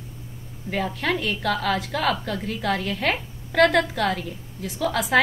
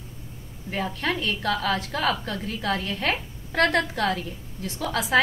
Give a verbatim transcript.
व्याख्यान एक का आज का आपका गृह कार्य है प्रदत्त कार्य, जिसको असाइन